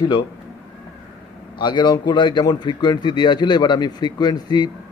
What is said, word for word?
ছিল আগের অঙ্কটায় যেমন ফ্রিকোয়েন্সি দেওয়া ছিল, এবার আমি ফ্রিকোয়েন্সি